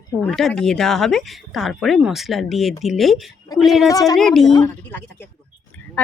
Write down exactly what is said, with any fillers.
খোলটা দিয়ে দেওয়া হবে, তারপরে মশলা দিয়ে দিলেই কুলের আচার রেডি।